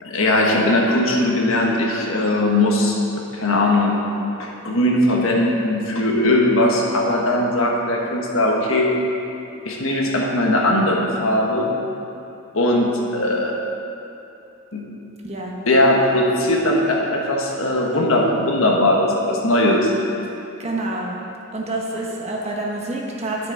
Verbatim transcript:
Ja, ich habe in der Grundschule gelernt, ich, äh, muss, keine Ahnung, grün verwenden für irgendwas, aber dann sagt der Künstler: „Okay, ich nehme jetzt einfach mal 'ne andere Farbe“ und, äh der produziert dann e etwas, äh, Wunder Wunderbares, etwas Neues. Genau. Und das ist, äh, bei der Musik tatsä